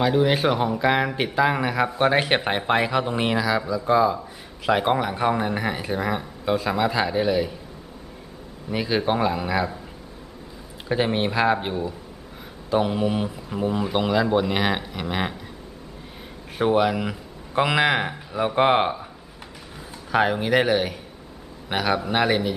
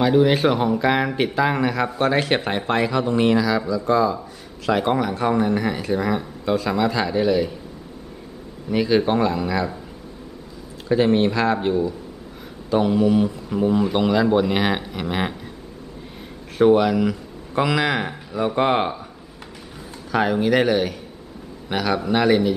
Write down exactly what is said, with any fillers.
มาดูในส่วนของการติดตั้งนะครับก็ได้เสียบสายไฟเข้าตรงนี้นะครับแล้วก็ใส่กล้องหลังเข้านั้นนะฮะใช่ไหมฮะเราสามารถถ่ายได้เลยนี่คือกล้องหลังนะครับก็จะมีภาพอยู่ตรงมุมมุมตรงด้านบนนี้ฮะเห็นไหมฮะส่วนกล้องหน้าเราก็ถ่ายตรงนี้ได้เลยนะครับหน้าเลนส์